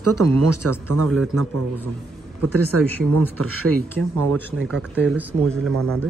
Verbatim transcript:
Что-то можете останавливать на паузу. Потрясающие монстр-шейки, молочные коктейли, смузи, лимонады.